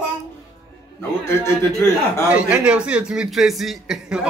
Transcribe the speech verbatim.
No, it it the trade. And they'll say it to me, Tracy.